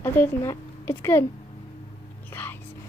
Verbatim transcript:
other than that, it's good.